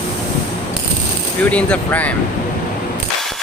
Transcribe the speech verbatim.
Building the frame.